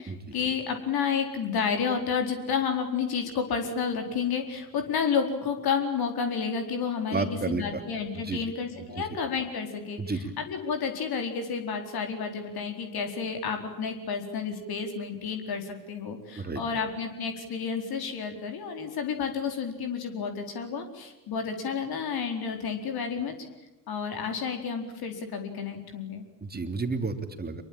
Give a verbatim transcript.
जी। कि अपना एक दायरा होता है और जितना हम अपनी चीज़ को पर्सनल रखेंगे, उतना लोगों को कम मौका मिलेगा कि वो हमारी बात किसी करने बात का। पे जी, एंटरटेन जी। कर सके जी, या जी। कमेंट कर सके। जी, जी। आपने बहुत अच्छी तरीके से बात सारी बातें बताई कि कैसे आप अपना एक पर्सनल स्पेस मेंटेन कर सकते हो राइट। और आपने अपने एक्सपीरियंसेस शेयर करे और इन सभी बातों को सुन के मुझे बहुत अच्छा हुआ, बहुत अच्छा लगा and thank you very much और आशा है कि हम फिर से कभी कनेक्ट होंगे। जी, मुझे भी बहुत अच्छा लगा।